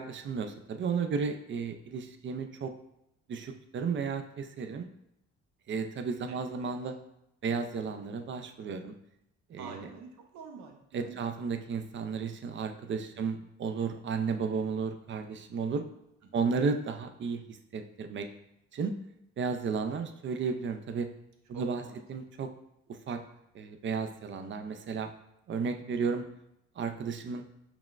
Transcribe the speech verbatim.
Yaklaşılmıyorsa tabii ona göre, eee, ilişkimi çok düşük tutarım veya keserim. Eee, tabii zaman zaman da beyaz yalanlara başvuruyorum. Eee, Aileleri çok normal. etrafımdaki insanlar için arkadaşım olur, anne babam olur, kardeşim olur. Hı hı. Onları daha iyi hissettirmek için beyaz yalanlar söyleyebiliyorum. Tabii şurada Çok bahsettiğim mantıklı. çok ufak, eee, beyaz yalanlar. Mesela örnek veriyorum, arkadaşımın